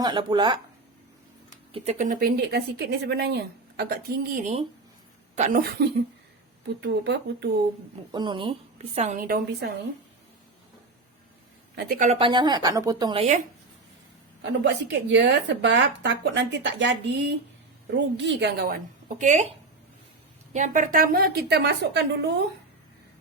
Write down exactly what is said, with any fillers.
Sangatlah pula. Kita kena pendekkan sikit ni sebenarnya. Agak tinggi ni. Kak Noh punya putu apa? Putu ono ni. Pisang ni. Daun pisang ni. Nanti kalau panjang sangat Kak Noh potong lah ya. Kak Noh buat sikit je. Sebab takut nanti tak jadi. Rugi kan kawan. Okey. Yang pertama kita masukkan dulu